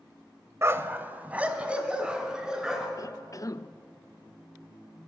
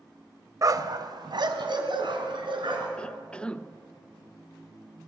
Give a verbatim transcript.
(no speech)